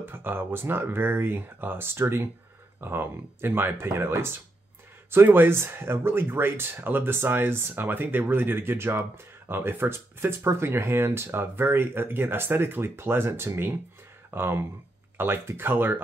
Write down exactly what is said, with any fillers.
uh, was not very uh, sturdy, um, in my opinion at least. So anyways, uh, really great. I love the size. Um, I think they really did a good job. Um, it fits, fits perfectly in your hand. Uh, very, again, aesthetically pleasant to me. Um, I like the color